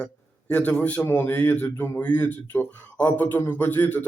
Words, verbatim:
Я дивився, мол, і ти, думаю, і ти, то, а потім і бачите,